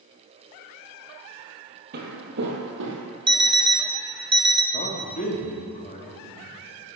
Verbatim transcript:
Ah, bem,